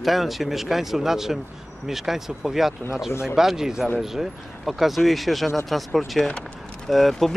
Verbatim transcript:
Pytając się mieszkańców, na czym mieszkańców powiatu, na czym najbardziej zależy, okazuje się, że na transporcie publicznym.